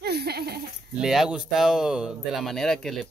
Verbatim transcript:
¿Le ha gustado de la manera que le